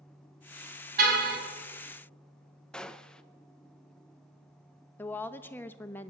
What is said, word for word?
Though all the chairs were meant